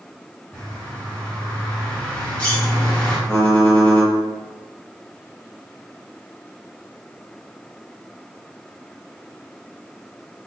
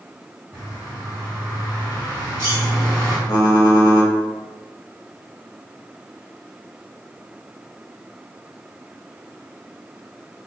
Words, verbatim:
(no speech)